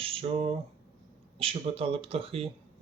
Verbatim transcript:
що щебетали птахи.